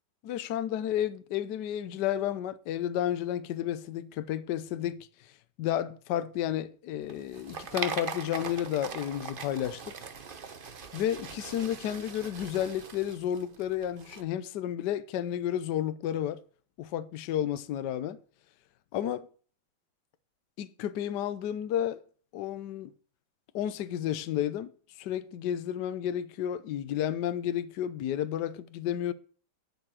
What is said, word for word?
Ve şu anda hani ev, evde bir evcil hayvan var. Evde daha önceden kedi besledik, köpek besledik. Daha farklı yani e, iki tane farklı canlıyla da evimizi paylaştık. Ve ikisinin de kendine göre güzellikleri, zorlukları yani düşün hamsterın bile kendine göre zorlukları var. Ufak bir şey olmasına rağmen. Ama ilk köpeğimi aldığımda on, on sekiz yaşındaydım. Sürekli gezdirmem gerekiyor, ilgilenmem gerekiyor. Bir yere bırakıp gidemiyorum.